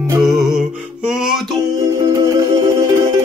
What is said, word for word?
(no speech)